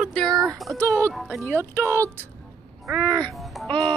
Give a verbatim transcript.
There, adult. I need adult. Uh, uh.